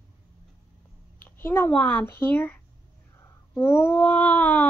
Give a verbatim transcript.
You know why I'm here? Why?